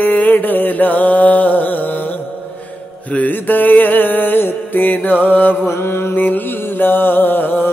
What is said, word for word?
ഹൃദയത്തിനാവുന്നില്ല.